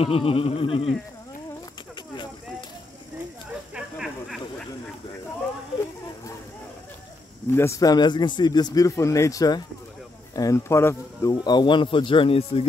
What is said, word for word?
Yes, family, as you can see, this beautiful nature, and part of the, our wonderful journey is to get